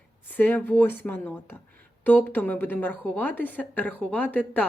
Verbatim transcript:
Це восьма нота. Тобто ми будемо рахуватися, рахувати так.